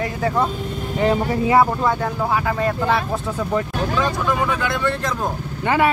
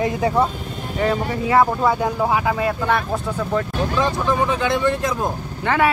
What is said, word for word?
ये देखो ए मके यहाँ पठुआ देन लोहाटा में इतना कष्ट से बैठ छोटा मोटा गाड़ी में करबो ना ना